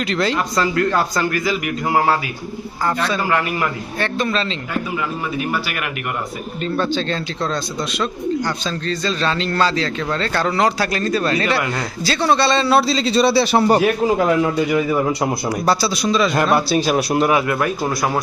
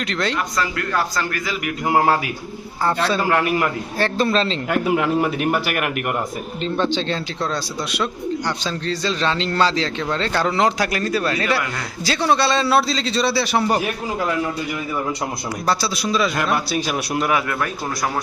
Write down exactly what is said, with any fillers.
beauty ভাই আফসান আফসান grizzle beauty home মাদি একদম রানিং মাদি একদম রানিং একদম রানিং মাদি ডিম বাচ্চা গ্যারান্টি করা আছে ডিম বাচ্চা গ্যারান্টি করা আছে দর্শক আফসান গ্রিজেল রানিং মাদি একেবারে কারণ নর থাকলে নিতে পারেন এটা যে কোনো কালারের নর দিলে কি জোড়া দেওয়া সম্ভব যে কোনো কালারের নর দিয়ে জোড়া দিতে পারবেন সমস্যা নাই বাচ্চা তো সুন্দর আসবে হ্যাঁ বাচ্চা ইনশাআল্লাহ সুন্দর আসবে ভাই কোনো সমস্যা